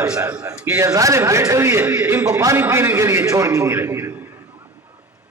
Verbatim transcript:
ये जालिम बैठे हुए इनको पानी पीने के लिए छोड़ नहीं रहे।